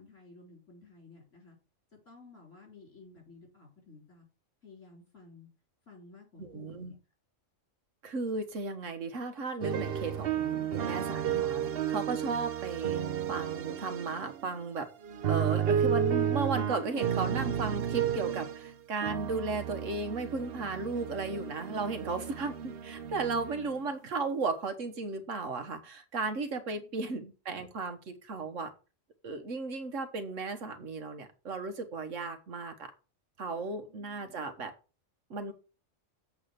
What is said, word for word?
ไทยรวมถึงคนไทยเนี่ยนะคะจะต้องแบบว่ามีอินแบบนี้หรือเปล่าเขาถึงจะพยายามฟังฟังมากกว่าอืพูดอย่างเงี้ม ยค่ะคือจะยังไงดี ถ้า ถ้านึกในเคสของแม่สามีเราเนี่ยเขาก็ชอบไปฟังธรรมะ ฟังแบบ เอ่อ คือวัน เมื่อวันก่อนก็เห็นเขานั่งฟังคลิปเกี่ยวกับการดูแลตัวเอง ไม่พึ่งพาลูกอะไรอยู่นะ เราเห็นเขา ฟัง แต่เราไม่รู้มันเข้าหัวเขาจริง ๆ หรือเปล่าอะค่ะ การที่จะไปเปลี่ยนแปลงความคิดเขาอะ เอ่อ ยิ่ง ยิ่งถ้าเป็นแม่สามีเราเนี่ย เรารู้สึกว่ายากมากอะ เขาน่าจะแบบ มัน